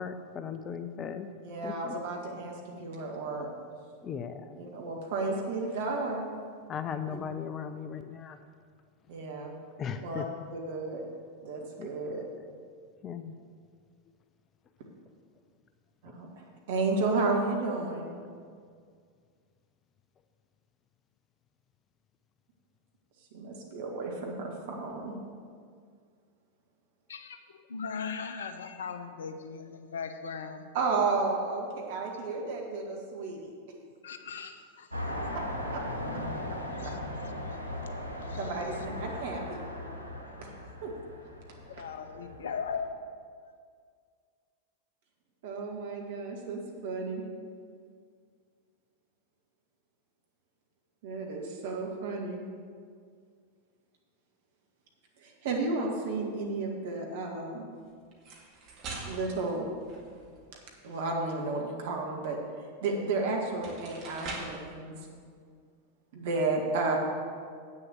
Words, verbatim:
work, but I'm doing good. Yeah, I was about to ask if you were at work. Yeah. You know, well, praise be to God. I have nobody around me right now. Yeah. Well, good. That's good. Yeah. Angel, how are you doing? She must be away from her phone. No, I have a holiday in the background. Oh, okay. I hear that, little sweetie. Somebody's in a camp. Oh my gosh, that's funny. That is so funny. Have you all seen any of the um, little, well, I don't even know what you call them, but they're, they're actually animations that uh,